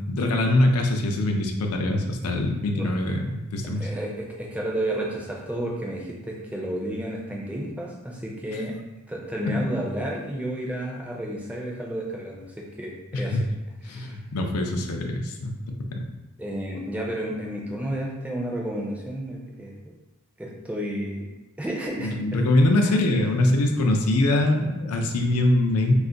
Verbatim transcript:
Te regalan una casa si haces veinticinco tareas hasta el veintinueve de, de este mes. Es, es- es que ahora te voy a rechazar todo porque me dijiste que lo Oblivion está en Game Pass, así que t- terminando de hablar y yo voy a ir a, a revisar y dejarlo descargado. Así es que es así. No puedes hacer esto. Eh, ya, pero en, en mi turno de darte una recomendación. eh, Estoy. Recomiendo una serie, una serie desconocida, así bien, bien